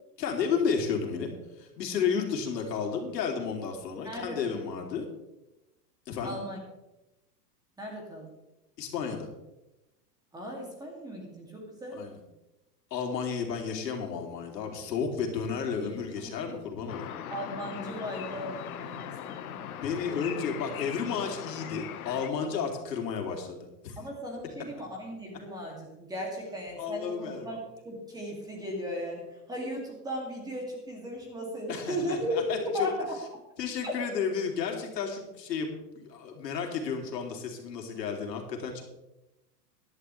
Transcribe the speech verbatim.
Kendi evimde yaşıyordum yine. Bir süre yurt dışında kaldım. Geldim ondan sonra. Nerede? Kendi evim vardı. Efendim? Almanya. Nerede kaldın? İspanya'da. Aa, İspanya'ya mı gittin? Çok güzel. Aynen. Almanya'yı ben yaşayamam Almanya'da. Abi soğuk ve dönerle ömür geçer mi kurban olayım? Almancı var ya. Beni önce bak Evrim Ağacı iyiydi. Almanca artık kırmaya başladı. Ama sana bir şey diyeyim mi? Aynı Evrim Ağacı. Gerçekten yani. Anladım yani. Çok keyifli geliyor yani. Hayır, YouTube'dan video açıp izlemişim o seni. Çok teşekkür ederim. Gerçekten şu şeyi merak ediyorum şu anda sesimin nasıl geldiğini. Hakikaten çok